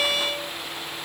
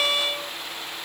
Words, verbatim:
(no speech)